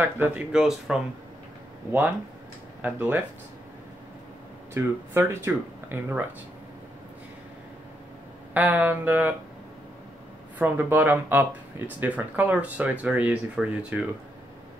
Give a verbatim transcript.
fact that it goes from one at the left to thirty-two in the right. And uh, from the bottom up it's different colors, so it's very easy for you to